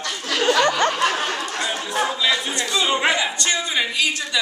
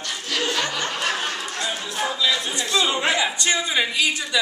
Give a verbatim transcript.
I'm just so glad you had children, children in each of the